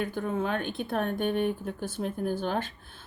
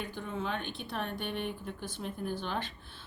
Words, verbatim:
bir durum var. İki tane devre yüklü kısmetiniz var.